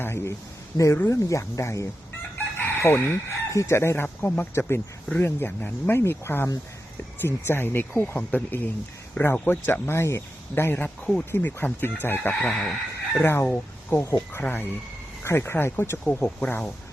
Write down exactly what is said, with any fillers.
ใดในเรื่องอย่างใดผลที่จะได้รับก็มักจะเป็นเรื่องอย่างนั้นไม่มีความจริงใจในคู่ของตนเองเราก็จะไม่ได้รับคู่ที่มีความจริงใจกับเราเราโกหกใครใครๆก็จะโกหกเรา